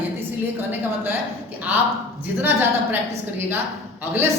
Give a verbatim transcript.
इसीलिए कहने का मतलब है कि आप जितना ज़्यादा प्रैक्टिस करिएगा अगले